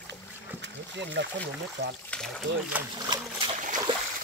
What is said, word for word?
เส้นละขนมไม่ตัดเออ